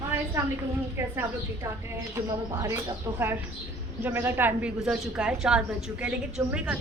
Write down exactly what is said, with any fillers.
हाय अस्सलाम वालेकुम, कैसे आप लोग? ठीक ठाक हैं। जुम्मा मुबारक। अब तो खैर जुम्मे का टाइम भी गुजर चुका है, चार बज चुके हैं, लेकिन जुम्मे का